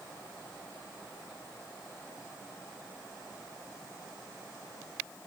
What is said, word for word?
(no speech)